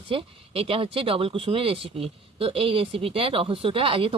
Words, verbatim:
এটা হচ্ছে ডবল কুসুমের রেসিপি। তো এই রেসিপিটার রহস্যটা আজকে